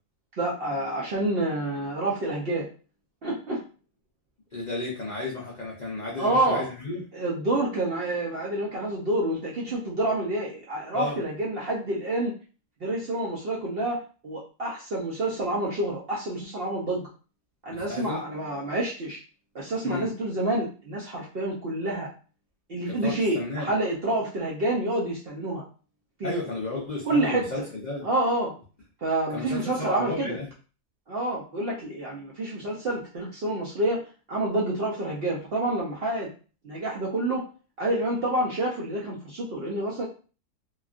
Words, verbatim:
لا آه، عشان آه، رأفت الهجان. ايه ده ليه؟ كان عايز مح... كان كان عادل امام كان عايز اه يعمله. الدور كان ع- عادل امام كان عايز الدور، وانت اكيد شفت الدور عامل ايه. ع- رأفت اه. الهجان لحد الان في تاريخ السينما المصريه كلها هو احسن مسلسل عمل شهره، احسن مسلسل عمل ضجه. انا عايز اسمع، اقول. انا ما ما عشتش، بس اسمع الناس امم. بتقول زمان الناس حرفيا كلها اللي في كانت ايده تقعد شيء تستناه. حلقه رأفت الهجان يقعدوا يستنوها ايوه، في كانوا بيقعدوا كل يستنوا حته. المسلسل ده. اه اه كان فمفيش مسلسل مسلسل سبعة عمل وربع كده. ده. اه بيقول لك يعني مفيش مسلسل في تاريخ السينما المصريه عمل ضجه رأفت الهجان. فطبعا لما حقق النجاح ده كله، عادل امام طبعا شاف اللي ده كان فرصته، لان مثلا